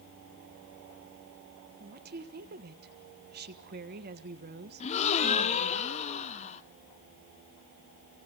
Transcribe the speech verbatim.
What do you think of it? She queried as we rose.